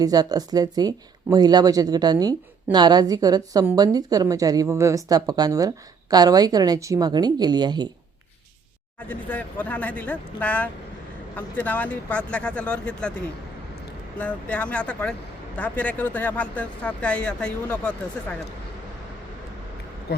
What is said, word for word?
जात असल्याचे महिला बचत गटांनी नाराजी करत संबंधित कर्मचारी व व्यवस्थापकांवर कारवाई करण्याची मागणी केली आहे। कोणा नाही दिलं ना आमच्या नावाने पाच लाखाचा लोन घेतला ते ते आम्ही आता कडे दहा फेऱ्या करू तर आम्हाला तर सात काही आता येऊ नको असं सांगत।